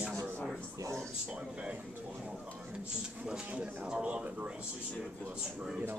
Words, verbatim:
Slide back into line. Our long grass is with less growth.